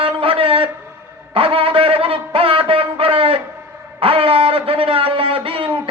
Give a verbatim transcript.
ঘটে তাগুতের উৎপাটন করে আল্লাহর জমিনে আল্লাহ দিন